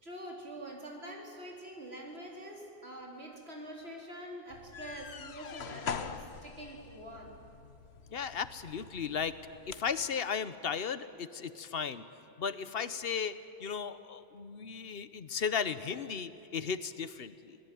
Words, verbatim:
True, true. And sometimes switching languages uh, mid conversation express emotion better than sticking to one. Yeah, absolutely. Like if I say I am tired, it's it's fine. But if I say, you know, we say that in Hindi, it hits differently.